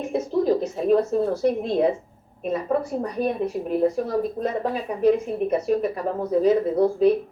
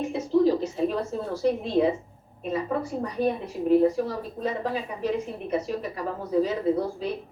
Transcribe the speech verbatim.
Este estudio que salió hace unos seis días, en las próximas guías de fibrilación auricular van a cambiar esa indicación que acabamos de ver de dos B